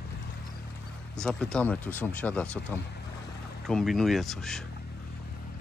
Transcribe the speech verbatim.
Zapytamy tu sąsiada, co tam kombinuje coś.